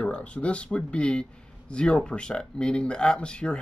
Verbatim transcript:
zero. So this would be zero percent, meaning the atmosphere